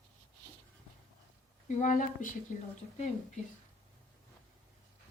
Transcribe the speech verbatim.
Yuvarlak bir şekilde olacak değil mi? Bir.